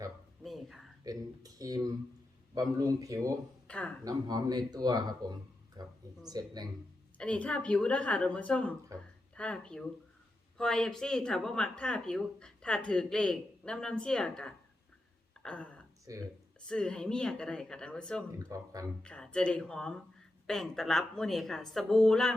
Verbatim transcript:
ครับนี่ค่ะเป็นครีมบำรุงผิวค่ะน้ำหอมในตัวครับผมครับเสร็จหนึ่งอันนี้ท่าผิวนะค่ะท่านผู้ชมท่าผิวพอ เอฟ ซี ถ้าบ่มักท่าผิวถ้าถือเลขน้ำน้ำเชี่ยกะอ่าซื้อซื้อให้เมียก็ได้ค่ะท่านผู้ชมเป็นของขวัญค่ะจะได้หอมแป้งตลับมื้อนี้ค่ะสบู่ล้าง